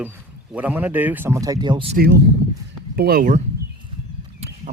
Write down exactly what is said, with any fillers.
What I'm going to do is I'm going to take the old steel blower.